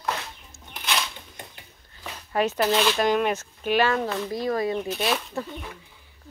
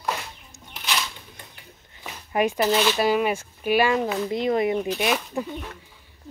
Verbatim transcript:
Ahí está Nelly también mezclando en vivo y en directo.